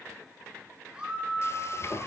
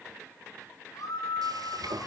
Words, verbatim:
(no speech)